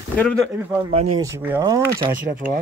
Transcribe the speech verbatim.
여러분들 에비팜 많이 계시고요. 자, 시라프와